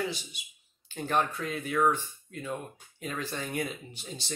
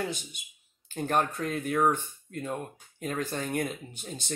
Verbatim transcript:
Genesis. And God created the earth, you know, and everything in it in, in six